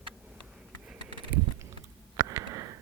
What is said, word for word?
(no speech)